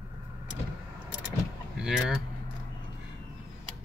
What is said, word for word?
There.